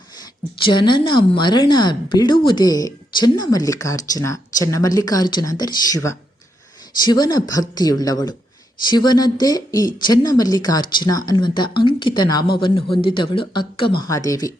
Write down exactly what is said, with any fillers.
ಜನನ ಮರಣ ಬಿಡುವುದೇ ಚನ್ನಮಲ್ಲಿಕಾರ್ಜುನ. ಚನ್ನಮಲ್ಲಿಕಾರ್ಜುನ ಅಂದರೆ ಶಿವ, ಶಿವನ ಭಕ್ತಿಯುಳ್ಳವಳು, ಶಿವನದ್ದೇ ಈ ಚನ್ನಮಲ್ಲಿಕಾರ್ಜುನ ಅನ್ನುವಂಥ ಅಂಕಿತ ನಾಮವನ್ನು ಹೊಂದಿದವಳು ಅಕ್ಕ ಮಹಾದೇವಿ.